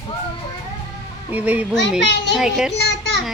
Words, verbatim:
ही बाई भूमी हाय कर.